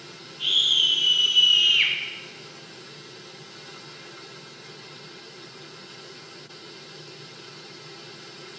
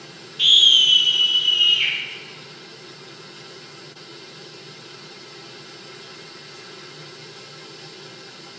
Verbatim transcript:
(no speech)